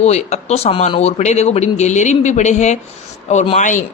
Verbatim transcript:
ओए अब तो सामान और पड़े, देखो बड़ी गैलरी में भी पड़े हैं और माई